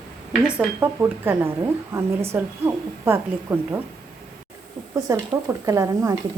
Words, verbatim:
ಇನ್ನು ಸ್ವಲ್ಪ food colour, ಆಮೇಲೆ ಸ್ವಲ್ಪ ಉಪ್ಪು ಹಾಕ್ಲಿಕ್ಕೆ ಉಂಟು. ಉಪ್ಪು ಸ್ವಲ್ಪ ಫುಡ್ ಕಲರನ್ನು ಹಾಕಿದ್ದೀನಿ.